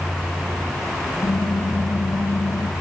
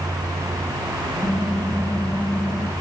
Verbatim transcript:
(no speech)